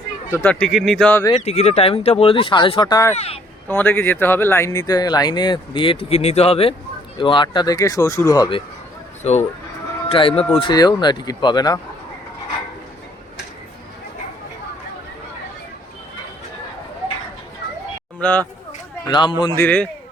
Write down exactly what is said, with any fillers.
তো তার টিকিট নিতে হবে। টিকিটের টাইমিংটা বলে দিই, সাড়ে ছটায় তোমাদেরকে যেতে হবে, লাইন নিতে লাইনে দিয়ে টিকিট নিতে হবে এবং আটটা থেকে শো শুরু হবে। সো টাইমে পৌঁছে যাও, না টিকিট পাবে না। আমরা রাম মন্দিরে